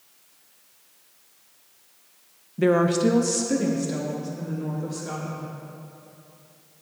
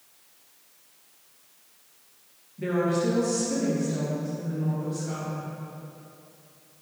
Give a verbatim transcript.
There are still spinning stones in the north of Scotland.